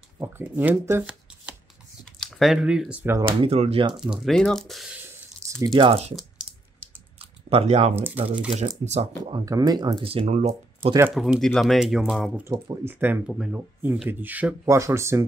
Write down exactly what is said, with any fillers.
Ok, niente. Ferri, ispirato alla mitologia norrena. Se vi piace parliamone, dato che mi piace un sacco anche a me, anche se non l'ho, potrei approfondirla meglio, ma purtroppo il tempo me lo impedisce. Qua c'ho il